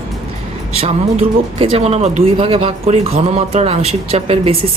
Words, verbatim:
সাম্য ধ্রুবককে যেমন আমরা দুই ভাগে ভাগ করি ঘনমাত্রার আংশিক চাপের বেসিস